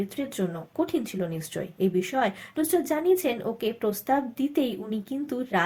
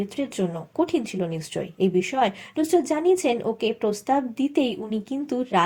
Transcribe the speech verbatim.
চরিত্রের জন্য কঠিন ছিল নিশ্চয়ই। এই বিষয়ে নুসরাত জানিয়েছেন ওকে প্রস্তাব দিতেই উনি কিন্তু